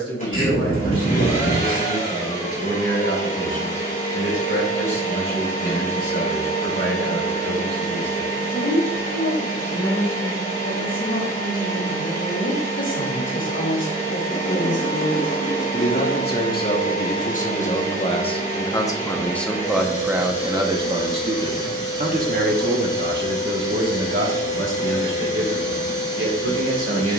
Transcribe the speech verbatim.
To be here when I first knew it, I visited a little ordinary occupation, and its breakfast, lunches, dinners, and suppers provided out of the produce of the estate. When you feel drenched but not really hungry, the scientist asked, what is the reason? He did not concern himself with the interests of his own class, and consequently, some thought him proud and others thought him stupid. Countess Mary told Natasha that those words in the gospel must be understood differently. Yet looking at Sonia